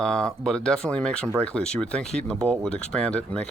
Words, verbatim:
uh, but it definitely makes them break loose. You would think heating the bolt would expand it and make